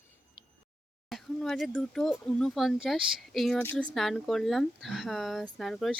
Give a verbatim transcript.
এখন বাজে দুটো উনপঞ্চাশ, এইমাত্র স্নান করলাম। স্নান করে